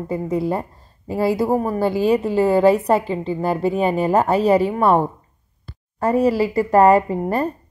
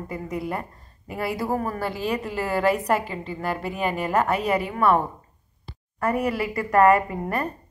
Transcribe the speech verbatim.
ಉಂಟಿಂದಿಲ್ಲ ನಿಂಗೆ ಇದಕ್ಕೂ ಮುನ್ನೊಲಿ ಏದಿಲು ರೈಸ್ ಹಾಕಿ ಉಂಟಿದ್ದಾರೆ ಬಿರಿಯಾನಿ ಎಲ್ಲ ಐ ಅರಿ ಮಾವು ಅರಿಯಲ್ಲಿ ಇಟ್ಟು ತಾಯ ಪಿನ್ನ